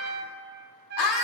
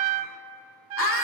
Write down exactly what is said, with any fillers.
(no speech)